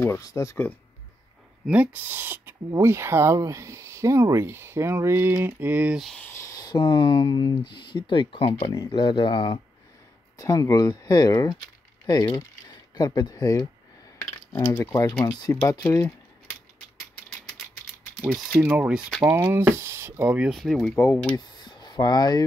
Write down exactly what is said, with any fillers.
works. That's good. Next we have Henry. Henry is um Hitoi company, like uh, tangled hair, hair, carpet hair, and requires one C battery. We see no response. Obviously, we go with five.